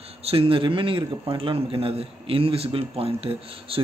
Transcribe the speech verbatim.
So இந்த remaining இருக்க பாயிண்ட்லாம் நமக்கு என்னது இன்விசிபிள் பாயிண்ட்டு. ஸோ